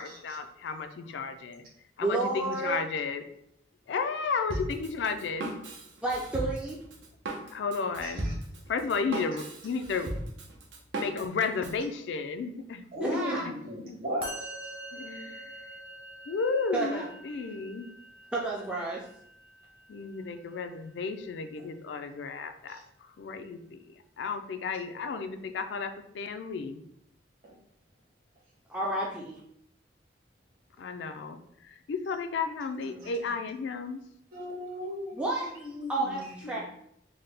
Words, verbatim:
out how much he charges. How much Lord. you think he charges? Eh, how much you think he charges? Like three? Hold on. First of all, you need to you need to make a reservation. What? Woo, let's see. I'm not surprised. You need to make a reservation to get his autograph. That's crazy. I don't think I I don't even think I saw that for Stan Lee. R I P I know. You saw they got him, the A I in him. What? Oh, that's a trap.